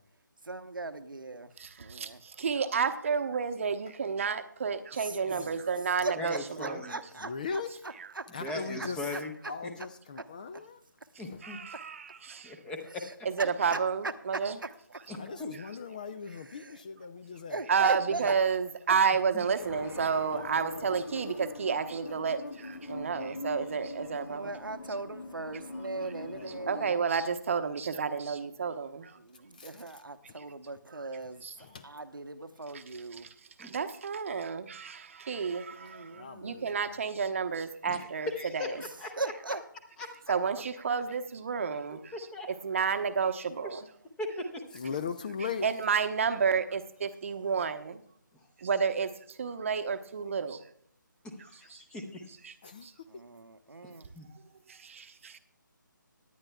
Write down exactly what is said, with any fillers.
Some gotta give. Yeah. Key, after Wednesday, you cannot put change your numbers. They're non-negotiable. Really? That is funny. All just confirm it? Is it a problem, Mother? I just was wondering why you was repeating shit that we just had. Uh, because I wasn't listening, so I was telling Key because Key asked me to let him know. So is there is there a problem? Well, I told him first. Okay, well I just told him because I didn't know you told him. I told him because I did it before you. That's fine. Key, you cannot change your numbers after today. So once you close this room, it's non-negotiable. It's a little too late. And my number is fifty-one, whether it's too late or too little.